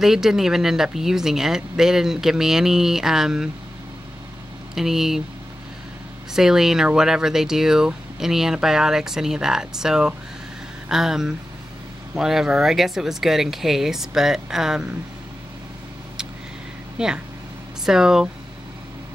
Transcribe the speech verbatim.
They didn't even end up using it. They didn't give me any um, any saline or whatever they do, any antibiotics, any of that. So um, whatever. I guess it was good in case, but um, yeah. So